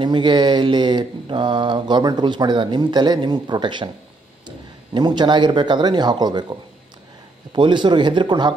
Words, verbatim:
ನಿಮಗೆ ಇಲ್ಲಿ government rules ಮಾಡಿದ್ದಾರೆ, ನಿಮ್ಮ ತಲೆ ನಿಮ್ಗೆ ಪ್ರೊಟೆಕ್ಷನ್, ನಿಮಗೆ ಚೆನ್ನಾಗಿರಬೇಕಾದ್ರೆ ನೀವು ಹಾಕ್ಕೊಳ್ಬೇಕು. ಪೊಲೀಸರು ಹೆದರ್ಕೊಂಡು ಹಾಕಿ